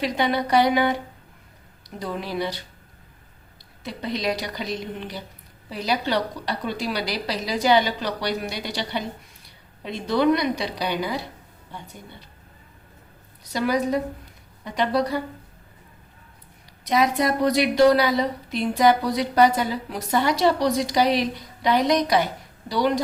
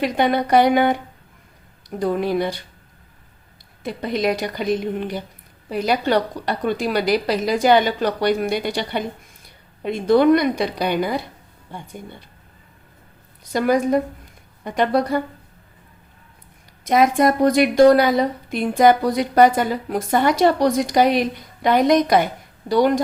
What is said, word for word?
फिरताना काय येणार? दोन येणार. ते पहिल्याच्या खाली लिहून घ्या. पहिल्या क्लॉक आकृतीमध्ये पहिलं जे आलं क्लॉकवाईजमध्ये त्याच्या खाली, आणि दोन नंतर काय येणार? पाच येणार. समजलं? आता बघा, चारचा अपोजिट दोन आलं, तीनचा अपोजिट पाच आलं, मग सहाच्या अपोजिट काय येईल? राहिलंय काय? दोन